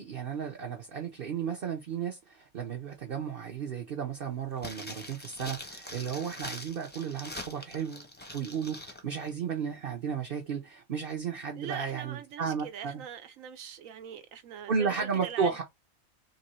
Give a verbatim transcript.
يعني أنا أنا باسألِك لإني مثلًا في ناس لمّا بيبقى تجمُّع عائلي زي كده مثلًا مرّة والّا مرّتين في السَنة، اللي هو إحنا عايزين بقى كل اللي عنده خبر حلو ويقوله، مش عايزين بقى إن إحنا عندنا مشاكل، مش عايزين حد لأ، بقى إحنا ما يعني أنتِ عندناش فاهمة؟ كده، إحنا إحنا مش يعني إحنا زي كل ما تقول حاجة كده الع مفتوحة.